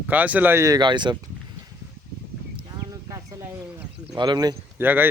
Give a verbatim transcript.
कहाँ से लाई ये गाय सब? मालूम नहीं। यह गाय